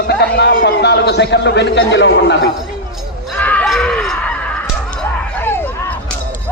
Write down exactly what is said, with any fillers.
కన్నా పద్నాలుగు సెకండ్లు వెనుకంజలో ఉన్నవి.